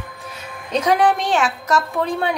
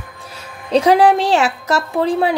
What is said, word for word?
এখানে আমি এক কাপ পরিমাণে